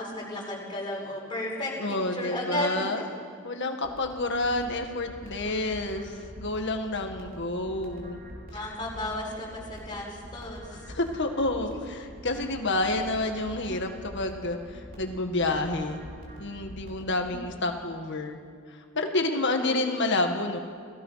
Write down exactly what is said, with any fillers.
Tapos naglakad ka lang, oh, perfect Oh, picture 'di ba? agad. Walang kapaguran, effortless. Go lang ng go. Makakabawas ka pa sa gastos. Totoo. Kasi 'di ba, yan naman yung hirap kapag uh, nagbabiyahe. Yung tipong daming stopover. Pero di rin ma di rin malabo 'no?